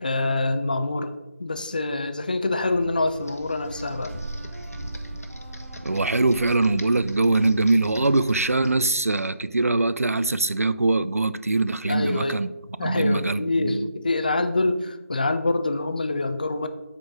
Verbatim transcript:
آه المعمورة، بس آه، إذا كان كده حلو إن أنا أقعد في المعمورة نفسها بقى. هو حلو فعلا، وبقول لك الجو هناك جميل. هو اه بيخشها ناس آه، كتيرة بقى، تلاقي عيال سرسجية جوه جوه كتير داخلين أيوه أيوه. بمكان عاملين أيوه مجال. كتير كتير العيال دول، والعيال برضه اللي هم اللي بيأجروا